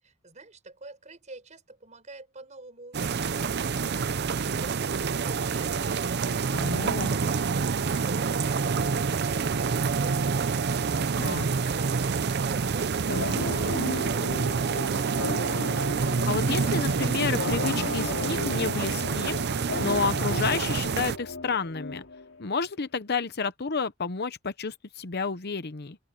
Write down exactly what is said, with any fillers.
Знаешь, такое открытие часто помогает по-новому увидеть мир и взглянуть на жизнь с другой стороны. А вот если, например, привычки из книг мне близки, но окружающие считают их странными, может ли тогда литература помочь почувствовать себя уверенней?